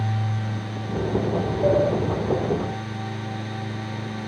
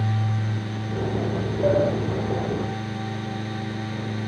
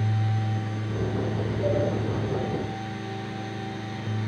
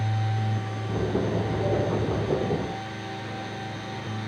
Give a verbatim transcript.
(no speech)